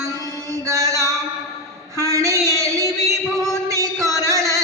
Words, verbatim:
ಮಂಗಳ ಹಣೆಯಲ್ಲಿ ವಿಭೂತಿ ಕೊರಳ